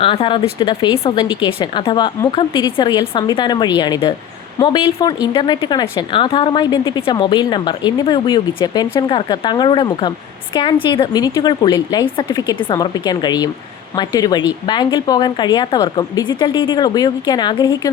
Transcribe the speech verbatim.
ആധാർ അധിഷ്ഠിത face authentication അഥവാ മുഖം തിരിച്ചറിയൽ സംവിധാനം വഴിയാണിത്. മൊബൈൽ ഫോൺ, ഇന്റർനെറ്റ് കണക്ഷൻ, ആധാറുമായി ബന്ധിപ്പിച്ച മൊബൈൽ നമ്പർ എന്നിവ ഉപയോഗിച്ച് പെൻഷൻകാർക്ക് തങ്ങളുടെ മുഖം സ്കാൻ ചെയ്ത് മിനിറ്റുകൾക്കുള്ളിൽ ലൈഫ് സർട്ടിഫിക്കറ്റ് സമർപ്പിക്കാൻ കഴിയും. മറ്റൊരു വഴി, ബാങ്കിൽ പോകാൻ കഴിയാത്തവർക്കും ഡിജിറ്റൽ രീതികൾ ഉപയോഗിക്കാൻ ആഗ്രഹിക്കുന്ന